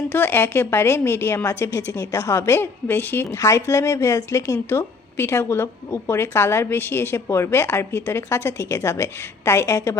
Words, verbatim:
কিন্তু একেবারে মিডিয়াম আঁচে ভেজে নিতে হবে। বেশি হাই ফ্লেমে ভেজলে কিন্তু পিঠাগুলো উপরে কালার বেশি এসে পড়বে আর ভিতরে কাঁচা থেকে যাবে, তাই একেবারে